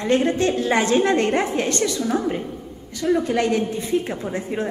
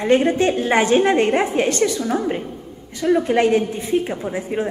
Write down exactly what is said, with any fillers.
Alégrate, la llena de gracia, ese es su nombre. Eso es lo que la identifica, por decirlo de